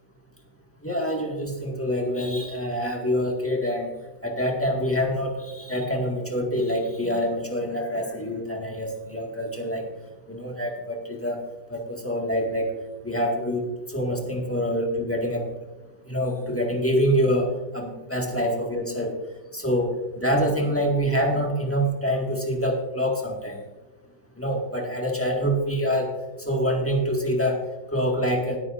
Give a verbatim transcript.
Yeah, I ju- just think to like when uh, have you a kid, and at that time we have not that kind of maturity, like we are mature enough as a youth and as a young culture, like we know that what is the purpose of life, like we have to do so much thing for uh, to getting a, you know, to getting giving you a, a best life of yourself. So that's the thing, like we have not enough time to see the clock sometime. No, but at a childhood we are so wanting to see the clock, like